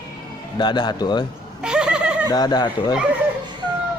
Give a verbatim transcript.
Dadah atuh euy. Dadah atuh euy.